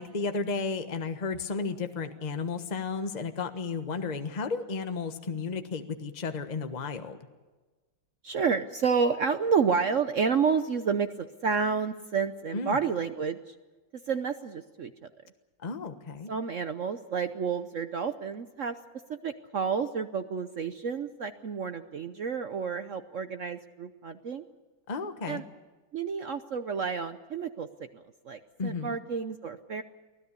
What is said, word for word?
the other day and I heard so many different animal sounds, and it got me wondering, how do animals communicate with each other in the wild? Sure. So, out in the wild, animals use a mix of sound, sense, and body Mm. language to send messages to each other. Oh, okay. Some animals, like wolves or dolphins, have specific calls or vocalizations that can warn of danger or help organize group hunting. Oh, And okay. many also rely on chemical signals like scent hmm markings or pheromones